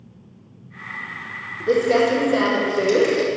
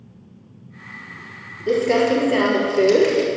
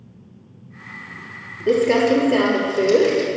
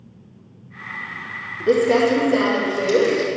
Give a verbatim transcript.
Disgusting sounding food.